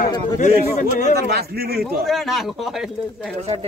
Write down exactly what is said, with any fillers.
মাছ নিবি তো